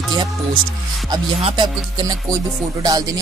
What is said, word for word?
है पोस्ट। अब यहाँ पे आपको क्या करना है, कोई भी फोटो डाल देनी है